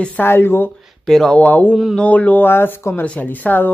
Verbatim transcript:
es algo, pero aún no lo has comercializado.